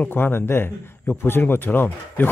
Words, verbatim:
놓고 하는데 요 보시는 것처럼 요